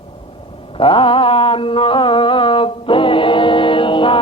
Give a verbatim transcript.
কানো